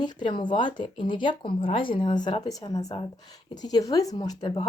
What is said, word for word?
них прямувати і ні в якому разі не озиратися назад. І тоді ви зможете багато